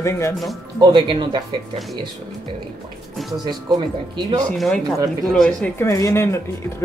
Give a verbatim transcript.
Venga, ¿no? O de que no te afecte a ti eso y te da igual. Entonces come tranquilo. Y si no, el capítulo ese que me viene...